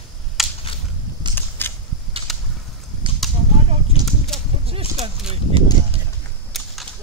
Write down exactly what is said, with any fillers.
Well, why don't you do that consistently?